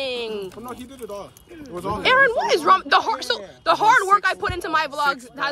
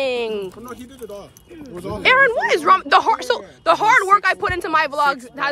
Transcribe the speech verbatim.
No, he did it all. It was all Aaron, what is wrong? The hard, so the hard work I put into my vlogs has